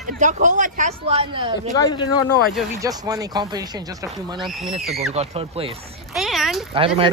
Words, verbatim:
Nikola Tesla in the. If you guys don't know, I just we just won a competition just a few minutes ago. We got third place. And I have my